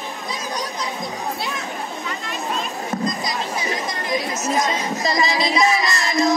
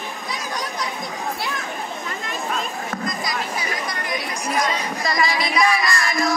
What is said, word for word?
Tanganita